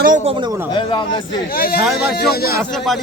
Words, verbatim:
কোম নেব না।